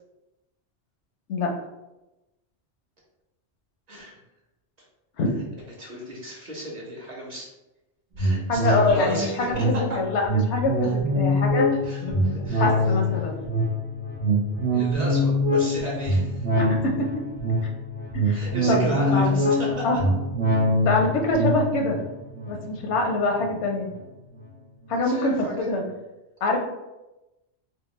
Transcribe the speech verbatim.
لأ. أنتِ قُلتِ expression يعني هي حاجة مش حاجة آه، يعني مش حاجة physical لأ، مش حاجة physical هي حاجة بتتحس مثلًا. أنا آسفة، بس يعني طَب امسكي العقل يا اسطى. معلش آه، ده على فكرة شبه كده، بس مش العقل بقى حاجة تانية، حاجة مش ممكن عارف حاجة تبسطك، عارف